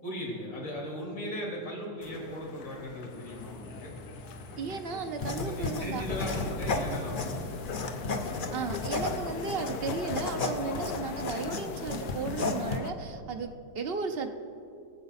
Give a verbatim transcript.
புரியுது. அது அது உண்மையிலே அந்த கல்லுப்பு ஏன் போட சொல்றாங்கன்றது தெரியுமா? ஏன்னா அந்த கல்லுப்பு ஆ எனக்கு வந்து அது தெரியல. அவங்க என்ன சொன்னாங்க, அயோடின் சல்ஃபேட் போடுறதுனால அது ஏதோ ஒரு சத்